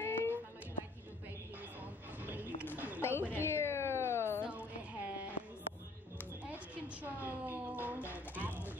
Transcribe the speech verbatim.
Hello, you like keep it baby. It's on Thank you. So it has edge control, the, the app, the